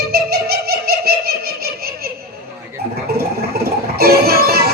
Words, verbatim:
(no speech)